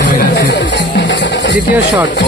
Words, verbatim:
দ্বিতীয় শট।